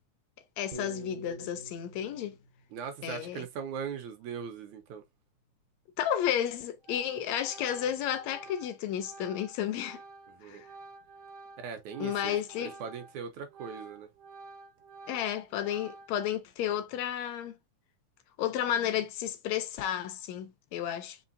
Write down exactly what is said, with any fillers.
essas vidas assim, entende? Nossa, você acha que eles É, são anjos, deuses, então? talvez, e acho que às vezes eu até acredito nisso também, sabia? É, tem isso, eles, Mas eles e- podem ser outra coisa, né? é, podem, podem ter outra, outra maneira de se expressar, assim, eu acho.